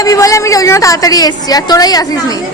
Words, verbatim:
আমি বলে আমি ওই জন্য তাড়াতাড়ি এসছি, আর তোরাই আসিস নি।